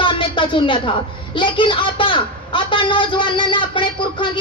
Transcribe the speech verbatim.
काम में चुनिया था, लेकिन आप नौजवानों ने अपने पुरखों की